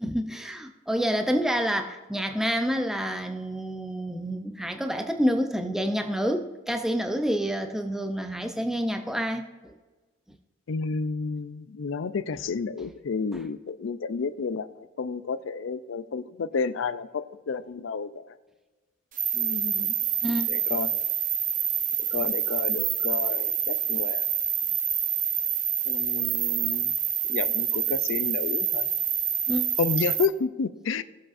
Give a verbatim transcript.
Ủa vậy là tính ra là nhạc nam á là Hải có vẻ thích Noo Phước Thịnh, vậy nhạc nữ, ca sĩ nữ thì ờ, thường thường là Hải sẽ nghe nhạc của ai? Ừm, nói tới ca sĩ nữ thì tự nhiên cảm giác như là không có thể không có tên ai là pop ra trong đầu cả. Ừm, Ừ. để coi để coi để coi để coi chắc là ừm, giọng của ca sĩ nữ hả? Ừ. Không nhớ.